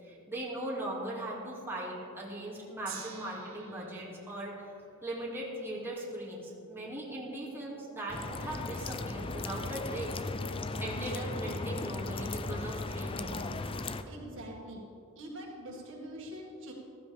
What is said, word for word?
They no longer had to fight against massive marketing budgets or limited theater screens. Many indie films that would have disappeared without a trace ended up trending globally because of streaming. Exactly. Even distribution